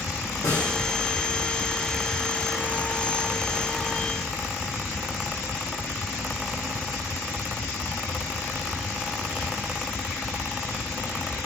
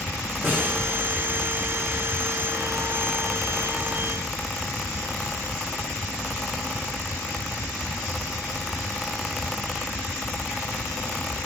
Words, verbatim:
(no speech)